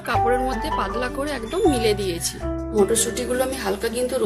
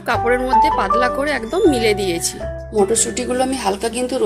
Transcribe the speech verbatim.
কাপড়ের মধ্যে পাতলা করে একদম মিলে দিয়েছি। মটরশুঁটিগুলো আমি হালকা কিন্তু